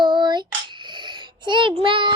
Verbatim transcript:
Sigma.